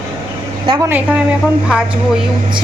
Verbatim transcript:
দেখো না, এখানে আমি এখন ভাজবো এই উচ্ছে